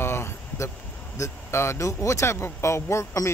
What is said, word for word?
Uh, the the uh, what type of uh, work? I mean.